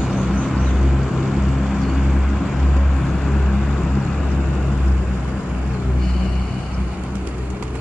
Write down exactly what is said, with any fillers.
(no speech)